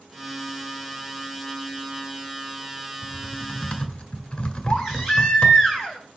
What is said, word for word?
(no speech)